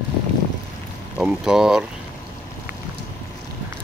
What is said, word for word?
أمطار